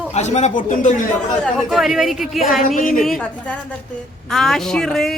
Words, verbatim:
ഒക്കെ വരി വരിക്ക് അനീന് ആഷിർ